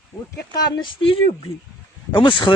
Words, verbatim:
وكيقارن ستيجوكي